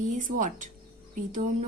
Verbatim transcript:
P is what? P तो हम